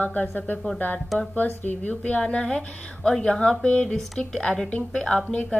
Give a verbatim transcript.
cursor पे for that purpose review पे आना है और यहाँ पे रिस्ट्रिक्ट एडिटिंग पे आपने